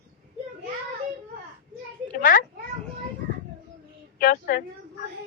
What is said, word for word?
Gimana? Göster.